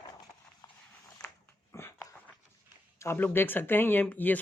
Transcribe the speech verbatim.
आप लोग देख सकते हैं ये ये